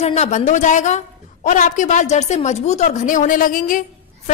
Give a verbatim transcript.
झड़ना बंद हो जाएगा और आपके बाल जड़ से मजबूत और घने होने लगेंगे।